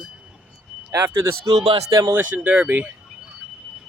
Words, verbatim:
after the school bus demolition derby.